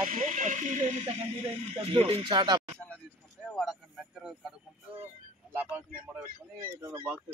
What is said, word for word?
eating shot తీసుకుంటే వాడు అక్కడ నక్కరు కడుక్కుంటూ లాపాల్సిన నెంబర్ పెట్టుకొని బాక్స్